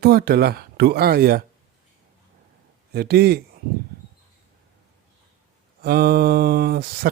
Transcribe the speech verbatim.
itu adalah doa ya. Jadi eh,